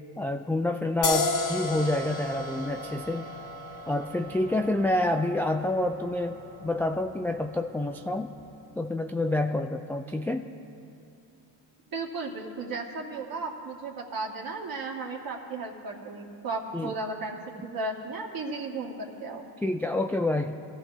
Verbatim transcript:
घूमना फिरना भी हो जाएगा देहरादून में अच्छे से। और फिर ठीक है, फिर मैं अभी आता हूँ और तुम्हें बताता हूँ कि मैं कब तक पहुँच रहा हूँ, तो फिर मैं तुम्हें बैक कॉल करता हूँ, ठीक है? बिल्कुल बिल्कुल, जैसा भी होगा आप मुझे बता देना, मैं हमेशा आपकी हेल्प कर दूंगी। तो आपको ठीक ज़्यादा टेंशन की जरूरत नहीं है, आप इजीली घूम करके आओ। ठीक है, ओके बाय।